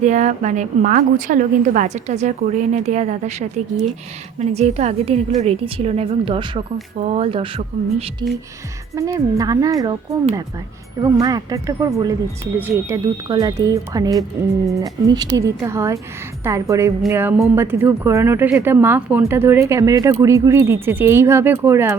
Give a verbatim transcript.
দেওয়া মানে মা গুছালো, কিন্তু বাজার টাজার করে এনে দেওয়া দাদার সাথে গিয়ে, মানে যেহেতু আগের দিন এগুলো রেডি ছিল না, এবং দশ রকম ফল, দশ রকম মিষ্টি, মানে নানা রকম ব্যাপার। এবং মা একটা একটা করে বলে দিচ্ছিলো যে এটা দুধ কলা দিয়ে ওখানে মিষ্টি দিতে হয়, তারপরে মোমবাতি ধূপ ঘোরানোটা, সেটা মা ফোনটা ধরে ক্যামেরাটা ঘুরিয়ে ঘুরিয়ে দিচ্ছে যে এইভাবে ঘোরা,